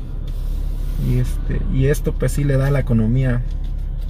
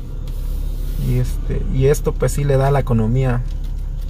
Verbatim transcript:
Y, este, y esto pues sí le da a la economía